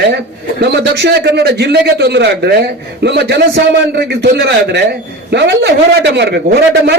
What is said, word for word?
ನಮ್ಮ ದಕ್ಷಿಣ ಕನ್ನಡ ಜಿಲ್ಲೆಗೆ ತೊಂದರೆ ಆದ್ರೆ, ನಮ್ಮ ಜನಸಾಮಾನ್ಯರಿಗೆ ತೊಂದರೆ ಆದ್ರೆ ನಾವೆಲ್ಲ ಹೋರಾಟ ಮಾಡಬೇಕು. ಹೋರಾಟ